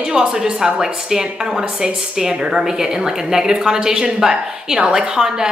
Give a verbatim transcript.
I do also just have like stand, I don't want to say standard or make it in like a negative connotation, but you know, like Honda